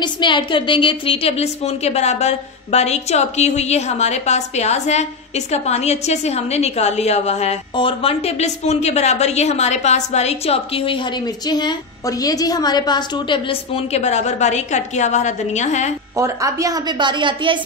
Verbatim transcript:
इसमें ऐड कर देंगे थ्री टेबल स्पून के बराबर बारीक चॉप की हुई ये हमारे पास प्याज है, इसका पानी अच्छे से हमने निकाल लिया हुआ है। और वन टेबल स्पून के बराबर ये हमारे पास बारीक चॉप की हुई हरी मिर्चें हैं। और ये जी हमारे पास टू टेबल स्पून के बराबर बारीक कट किया हुआ हरा धनिया है। और अब यहाँ पे बारी आती है